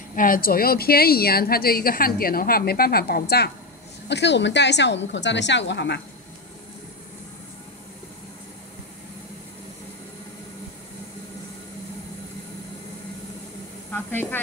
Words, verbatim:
呃左右偏移啊，它这一个焊点的话没办法保障。OK， 我们戴一下我们口罩的效果好吗？好，可以看。